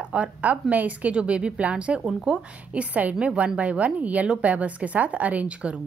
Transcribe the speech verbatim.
और अब मैं इसके जो बेबी प्लांट्स है उनको इस साइड में one by one yellow pebbles के साथ अरेंज करूंगी।